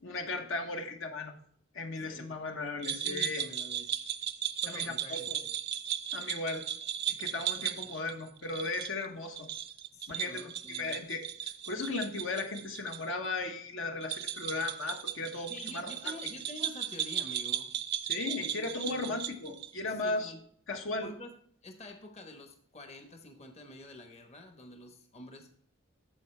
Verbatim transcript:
una carta de amor escrita a mano. En mis deseos más valorables. Sí. A mí tampoco. A mí igual. Es que estamos en tiempos modernos, pero debe ser hermoso. Imagínate la antigüedad. Por eso que en la antigüedad la gente se enamoraba y las relaciones perduraban más, porque era todo sí, mucho yo, más romántico. Yo tengo esa teoría, amigo. Sí, es que era todo más romántico y era sí, más sí. casual. Esta época de los cuarenta, cincuenta en medio de la guerra, donde los hombres